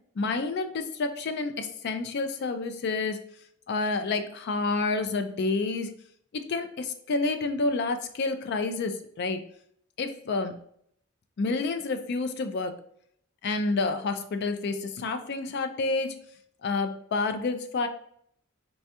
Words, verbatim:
Minor disruption in essential services, uh, like hours or days, it can escalate into large scale crisis, right? If uh, millions refuse to work, and uh, hospitals face a staffing shortage, uh, power grids